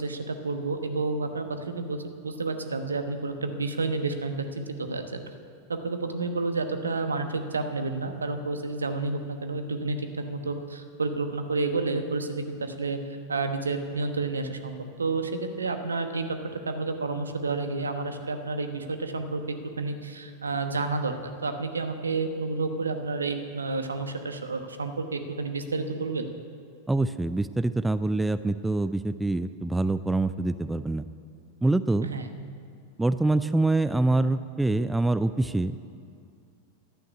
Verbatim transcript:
সেটা করব এবং আপনার কথা শুনে বুঝ বুঝতে পারছিলাম যে আপনি কোনো একটা বিষয় নিয়ে বেশ খানিকটা চিন্তিত হয়ে আছেন। তো আপনাকে প্রথম এই বলব যে এতটা মানসিক চাপ নেবেন না। কারণ পরিস্থিতি যেমনই হোক না কেন একটুখানি ঠিকঠাক মতো পরিকল্পনা করে এগোলে পরিস্থিতি কিন্তু আসলে আ নিজের নিয়ন্ত্রণে নিয়ে আসা সম্ভব। তো সেক্ষেত্রে আপনার এই ব্যাপারটাতে আপনাকে পরামর্শ দেওয়ার আগে আমার আসলে আপনার এই বিষয়টা সম্পর্কে একটুখানি আ জানা দরকার। তো আপনি কি আমাকে অনুগ্রহ করে আপনার এই আ সমস্যাটা স সম্পর্কে একটুখানি বিস্তারিত বলবেন? অবশ্যই বিস্তারিত না বললে আপনি তো বিষয়টি একটু ভালো পরামর্শ দিতে পারবেন না। মূলত হ্যাঁ, বর্তমান সময়ে আমারকে আমার অফিসে